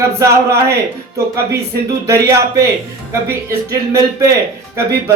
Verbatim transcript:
कब्जा हो रहा है तो कभी सिंधु दरिया पे, कभी स्टील मिल पे, कभी